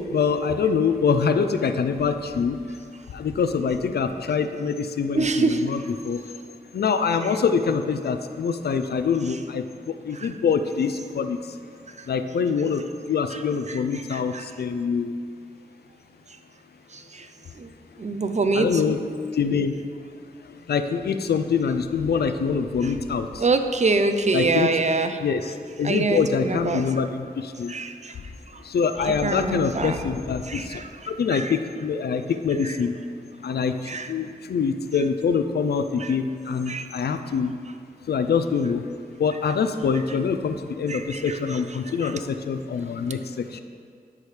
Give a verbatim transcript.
Well, I don't know. Well, I don't think I can ever chew uh, because of I think I've tried medicine when it was not before. Now I am also the kind of person that most times I don't know. I if it budge this call it like when you want to do as if you want to vomit out, then you V- I vomit. don't know the name. Like you eat something and it's more like you want to vomit out. Okay, okay, Like you yeah, want to, yeah. yes, is I know it what you're budge? I talking can't about. remember the English name. So I I am can't that kind of remember. person that is something I take I take medicine and I chew, chew it, then it want to come out again, and I have to. So I just don't know. But at this point, we're going to come to the end of this section and continue on this section on our next section.